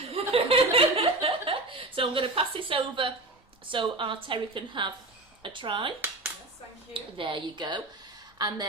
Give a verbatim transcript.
So I'm going to pass this over so our Terry can have a try. Yes, thank you. There you go. And then